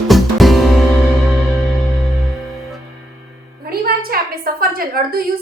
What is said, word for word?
ઘણીવાર છે આપણે સફરજન અડધું યુઝ